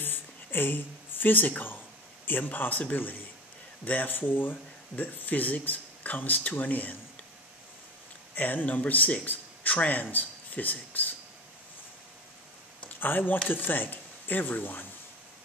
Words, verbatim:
a physical impossibility. Therefore, the physics comes to an end. And number six, transphysics. I want to thank everyone